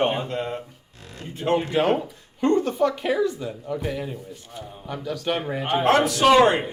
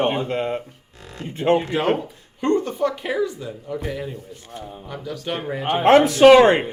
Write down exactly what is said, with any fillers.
do that. You don't? You don't? Who the fuck cares then? Okay, anyways. Um, I'm, I'm done ranting. I'm sorry.